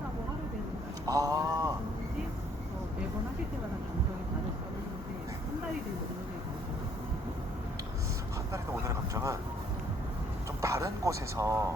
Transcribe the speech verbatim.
하고 하루 되는 날. 아. 그런지 어, 매번 하실 때마다 감정이 다를 거는 건데 한 달이 된 오늘의 감정. 한 달이 된 오늘의 감정은 좀 다른 곳에서